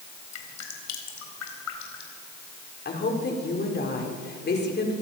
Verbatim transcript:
I hope that you and I may see them